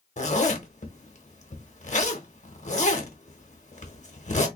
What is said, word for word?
(no speech)